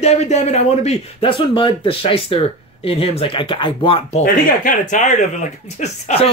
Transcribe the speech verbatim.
damn it, damn it, I want to be. That's when Mud, the shyster in him, is like, I, I want both. And he got kind of tired of it. Like, I'm just tired. So